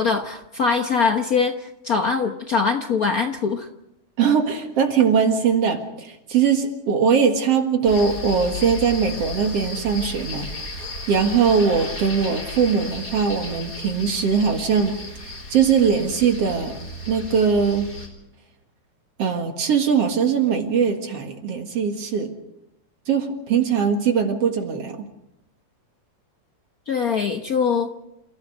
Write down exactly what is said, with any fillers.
的发一下那些早安早安图、晚安图。那挺温馨的。其实我我也差不多，我现在在美国那边上学嘛，然后我跟我父母的话，我们平时好像就是联系的那个呃次数，好像是每月才联系一次，就平常基本都不怎么聊。对，就